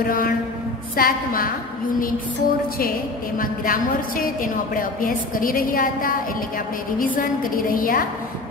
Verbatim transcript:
ધોરણ સાતમાં unit four છે તેમાં ગ્રામર છે તેનો આપણે અભ્યાસ કરી રહ્યા હતા, એટલે કે આપણે રિવિઝન કરી રહ્યા